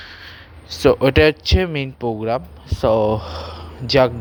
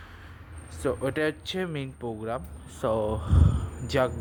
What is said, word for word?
So ওটা হচ্ছে main program. So যাক